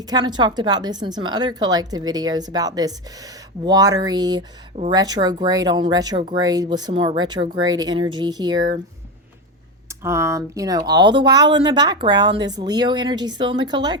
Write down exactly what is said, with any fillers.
We kind of talked about this in some other collective videos about this watery retrograde on retrograde with some more retrograde energy here. Um, you know, all the while in the background, this Leo energy still in the collective.